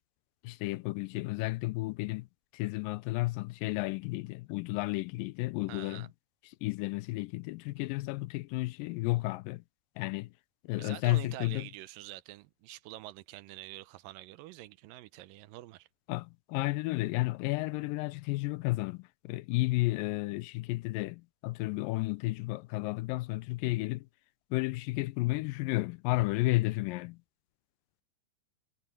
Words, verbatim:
işte yapabileceğim. Özellikle bu benim tezimi hatırlarsan şeyle ilgiliydi. Uydularla ilgiliydi. Uyduların Ha. işte izlemesiyle ilgiliydi. Türkiye'de mesela bu teknoloji yok abi. Yani e, E zaten özel o İtalya'ya sektörde gidiyorsun zaten. İş bulamadın kendine göre, kafana göre. O yüzden gidiyorsun abi İtalya'ya. Normal. A- aynen öyle. Yani eğer böyle birazcık tecrübe kazanıp e, iyi bir e, şirkette de atıyorum bir on yıl tecrübe kazandıktan sonra Türkiye'ye gelip böyle bir şirket kurmayı düşünüyorum. Var böyle bir hedefim yani.